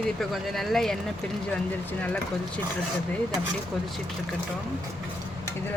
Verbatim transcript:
இது இப்போ கொஞ்சம் நல்லா எண்ணெய் பிரிஞ்சு வந்துருச்சு, நல்லா கொதிச்சிட்ருக்குது. இது அப்படியே கொதிச்சிட்ருக்கட்டும். இதில்